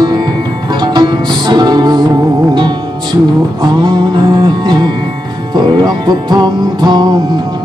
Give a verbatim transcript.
So to honor him, pa-rum-pa-pum-pum,